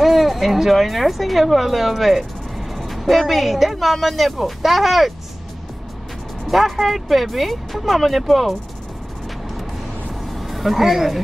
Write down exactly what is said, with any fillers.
Enjoy nursing here for a little bit. Baby, that's mama nipple. That hurts. That hurt, baby. That's mama nipple. Okay, guys.